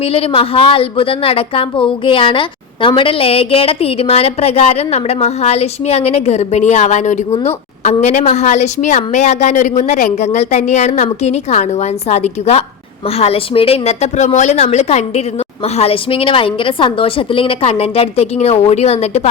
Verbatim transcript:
ഭൂമിയിലൊരു മഹാ അത്ഭുതം നടക്കാൻ പോവുകയാണ്. നമ്മുടെ ലേഖയുടെ തീരുമാനപ്രകാരം നമ്മുടെ മഹാലക്ഷ്മി അങ്ങനെ ഗർഭിണിയാവാൻ ഒരുങ്ങുന്നു. അങ്ങനെ മഹാലക്ഷ്മി അമ്മയാകാൻ ഒരുങ്ങുന്ന രംഗങ്ങൾ തന്നെയാണ് നമുക്ക് ഇനി കാണുവാൻ സാധിക്കുക. മഹാലക്ഷ്മിയുടെ ഇന്നത്തെ പ്രൊമോയില് നമ്മൾ കണ്ടിരുന്നു, മഹാലക്ഷ്മി ഇങ്ങനെ ഭയങ്കര സന്തോഷത്തിൽ ഇങ്ങനെ കണ്ണന്റെ അടുത്തേക്ക് ഇങ്ങനെ ഓടി വന്നിട്ട്